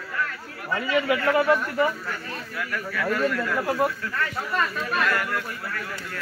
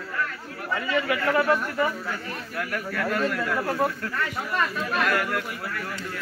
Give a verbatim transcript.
भेटलं का बघ तिथं भेटलं का बघ